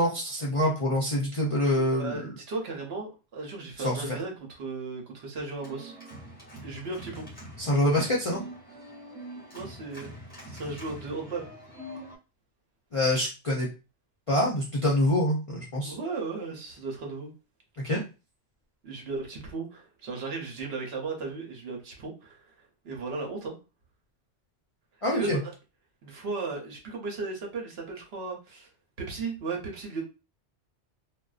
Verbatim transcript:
c'est moi pour lancer vite le Bah, le dis-toi carrément, un jour j'ai fait un sans se faire. un-un contre, euh, contre Sergio Ramos. Et j'ai mis un petit pont. C'est un joueur de basket, ça, non? Non, c'est c'est un joueur de handball. Euh, je connais pas, mais c'est peut-être un nouveau, hein, euh, je pense. Ouais, ouais, ça doit être un nouveau. Ok. Et j'ai mis un petit pont. Genre j'arrive, je dribble avec la main, t'as vu, et je mets un petit pont. Et voilà la honte, hein. Ah, Et même, ok. une fois, euh, je sais plus comment il s'a- il s'appelle, il s'appelle, je crois, Pepsi, ouais, Pepsi Lyon.